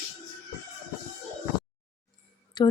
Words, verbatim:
তো